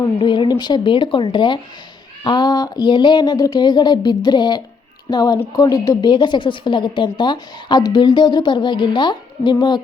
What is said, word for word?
ಒಂದು ಎರಡು ನಿಮಿಷ ಬೇಡಿಕೊಂಡ್ರೆ ಆ ಎಲೆ ಏನಾದರೂ ಕೆಳಗಡೆ ಬಿದ್ದರೆ ನಾವು ಅಂದ್ಕೊಂಡಿದ್ದು ಬೇಗ ಸಕ್ಸಸ್ಫುಲ್ ಆಗುತ್ತೆ ಅಂತ. ಅದು ಬೀಳದೇ ಹೋದ್ರೂ ಪರವಾಗಿಲ್ಲ, ನಿಮ್ಮ